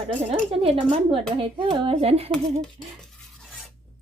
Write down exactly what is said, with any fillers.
เราฉันเอ้ยฉันเห็นน้ำมันนวดเราให้เธอว่าฉัน